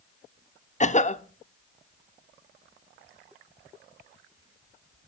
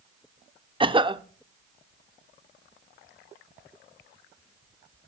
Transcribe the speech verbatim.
(no speech)